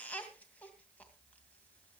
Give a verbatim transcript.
(no speech)